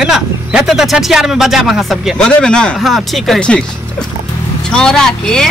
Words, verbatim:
है ना हेते त छठियार में बजाब अहाँ सबके बजेबे ना हां ठीक है ठीक छौरा के